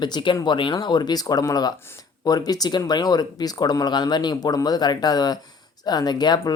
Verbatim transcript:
இப்போ சிக்கன் போடுறீங்கன்னா ஒரு பீஸ் குடமிளகா, ஒரு பீஸ் சிக்கன் போடுறீங்கன்னா ஒரு பீஸ் குடமிளகா, அந்த மாதிரி நீங்கள் போடும்போது கரெக்டாக அது அந்த கேப்பில்